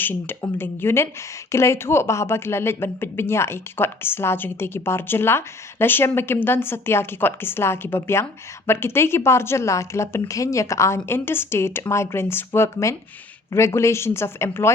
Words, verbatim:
shin umling unit kilai thu bahaba kilalet ban pitbinya ki kot kisla jengte ki barjella la shem bakim dan satya ki kot kisla ki babyang bat kite ki barjella kilapen khenya ka an interstate migrants workmen regulations of employment